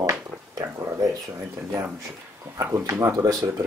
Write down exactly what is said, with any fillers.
che ancora adesso, eh, intendiamoci, ha continuato ad essere